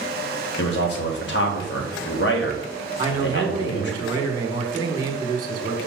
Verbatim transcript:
There was also a photographer and writer. I know that the writer may more fittingly introduce his work